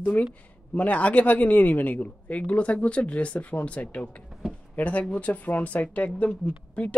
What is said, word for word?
তুমি মানে আগে ভাগে নিয়ে নেবেন এগুলো। এইগুলো থাকবে হচ্ছে ড্রেসের ফ্রন্ট সাইডটা। ওকে, এটা থাকবে হচ্ছে ফ্রন্ট সাইডটা একদম পিটা